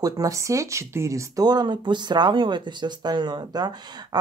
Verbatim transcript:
хоть на все четыре стороны, пусть сравнивает и все остальное, да.